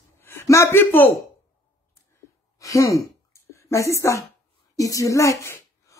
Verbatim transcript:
My people, hmm, my sister, if you like,